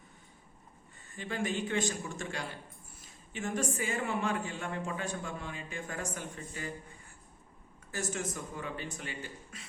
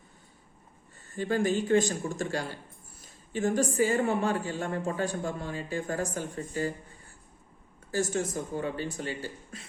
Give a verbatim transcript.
இப்போ இந்த ஈக்குவேஷன் கொடுத்துருக்காங்க. இது வந்து சேர்மமாக இருக்குது எல்லாமே, potassium பர்மாங்கனேட்டு, ferrous sulphate, H two S ஓ ஃபோர் அப்படின்னு சொல்லிட்டு.